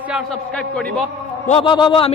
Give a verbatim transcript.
Share subscribe করিব। বাবা বাবা আমি